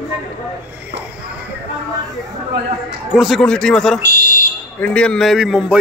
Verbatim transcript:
कौन सी कौन सी टीम है सर? Indian navy, Mumbai